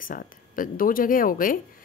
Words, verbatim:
साथ, बस दो जगह हो गए।